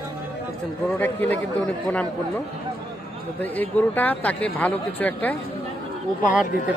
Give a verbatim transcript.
গরুটা কিনে কিন্তু উনি প্রণাম করলো, এই গরুটা তাকে ভালো কিছু একটা উপহার দিতে